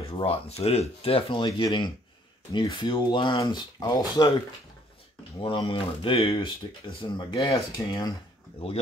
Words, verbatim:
It's rotten. So it is definitely getting new fuel lines also. What I'm going to do is stick this in my gas can. It'll go